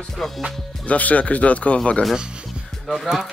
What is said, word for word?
z kroku. Zawsze jakaś dodatkowa waga, nie? Dobra.